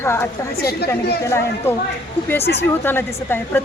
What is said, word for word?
हा अट्टहास या ठिकाणी घेतलेला आहे आणि तो खूप यशस्वी होताना दिसत आहे.